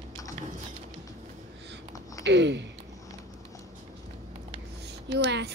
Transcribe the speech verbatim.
You asked